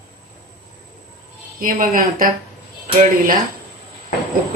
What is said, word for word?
हे बघा आता कढीला